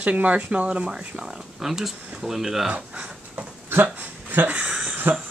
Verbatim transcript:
Marshmallow to marshmallow. I'm just pulling it out.